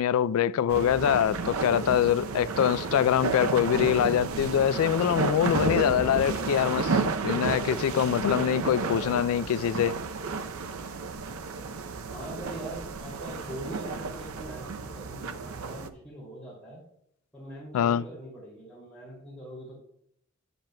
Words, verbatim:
यार वो ब्रेकअप हो गया था तो कह रहा था जर- एक तो इंस्टाग्राम पे यार कोई भी रील आ जाती है तो ऐसे ही मतलब मूड बन ही जाता है डायरेक्ट कि यार बस बिना किसी को मतलब नहीं, कोई पूछना नहीं किसी से। हाँ अगर यार आपका छोड़ने का मन नहीं है तो थोड़ा मुश्किल हो जाता है। पर मेहनत जरूर हाँ। करनी पड़ेगी, जब मेहनत नहीं करोगे तो